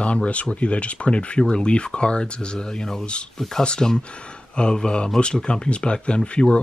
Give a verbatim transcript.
Donruss rookie that just printed fewer leaf cards, as a, you know, it was the custom of uh, most of the companies back then, fewer